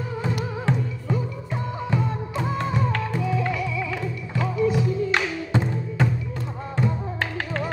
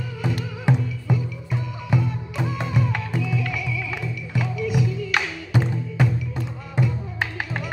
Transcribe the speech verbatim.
(no speech)